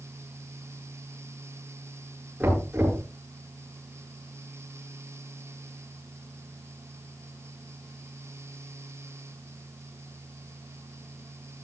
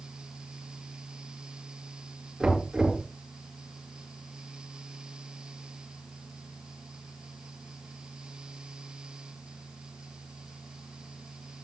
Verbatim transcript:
(no speech)